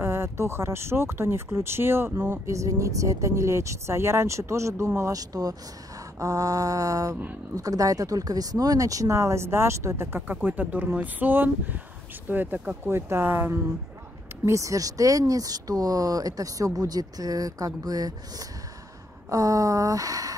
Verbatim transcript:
то хорошо, кто не включил, ну, извините, это не лечится. Я раньше тоже думала, что когда это только весной начиналось, да, что это как какой-то дурной сон, что это какой-то мисферштеннис, что это все будет как бы